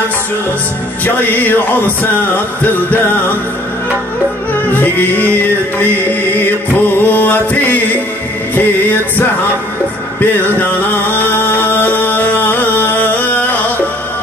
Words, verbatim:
Yaxshiz joyi olsa dildan yigitli quvvati ketsa ham beldan